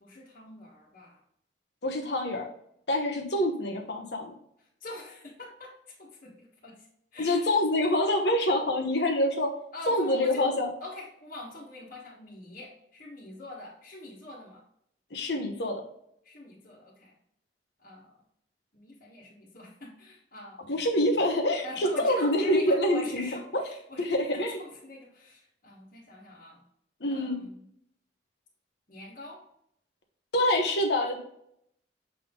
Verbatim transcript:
不是汤圆儿吧？不是汤圆儿，但是是粽子那个方向的。粽粽子那个方向。我觉得粽子那个方向非常好，你一开始就说粽子这个方向。OK， 我往粽子那个方向。米是米做的，是米做的吗？是米做的。是米做的。OK， 呃，米粉也是米做的啊，不是米粉，是粽子那个类型的。我是粽子那个啊，我再想想啊，嗯，年糕。对，是的。